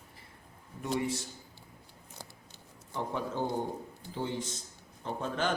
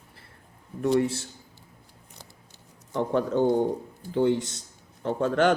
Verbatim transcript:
dois ao quadrado, dois ao quadrado